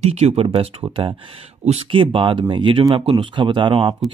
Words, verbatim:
के ऊपर बेस्ट होता है। उसके बाद में ये जो मैं आपको नुस्खा बता रहा हूँ आपको